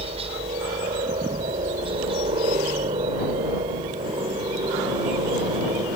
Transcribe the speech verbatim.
(no speech)